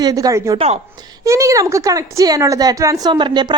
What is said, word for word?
ചെയ്ത് കഴിഞ്ഞു കേട്ടോ. ഇനി നമുക്ക് കണക്ട് ചെയ്യാനുള്ളത് ട്രാൻസ്ഫോമറിന്റെ